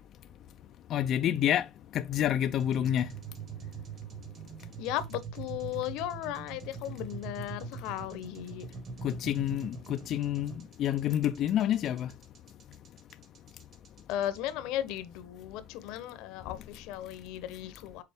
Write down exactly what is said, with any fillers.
Oh, jadi dia kejar gitu burungnya. Ya, betul. You're right. Ya, kamu benar sekali. Kucing kucing yang gendut ini namanya siapa? Uh, sebenarnya namanya Didut, cuman uh, officially dari keluarga